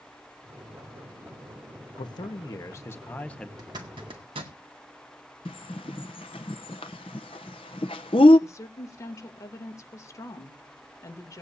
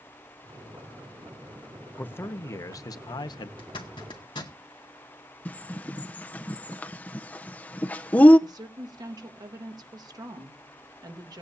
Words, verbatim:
For thirty years his eyes had Ooh. The circumstantial evidence was strong, and the judge